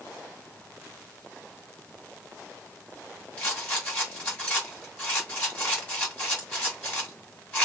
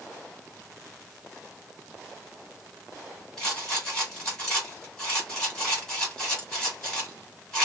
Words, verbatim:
(no speech)